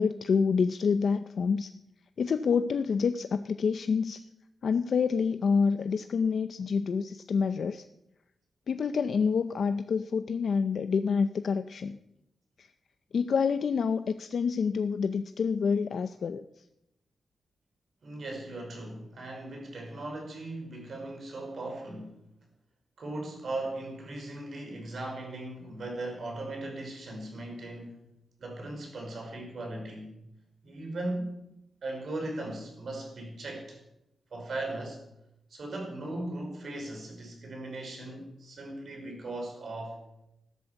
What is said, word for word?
through digital platforms. If a portal rejects applications unfairly or discriminates due to system errors, people can invoke Article fourteen and demand the correction. Equality now extends into the digital world as well. Yes, you are true. And with technology becoming so powerful, courts are increasingly examining whether automated decisions maintain the principles of equality. Even algorithms must be checked for fairness so that no group faces discrimination simply because of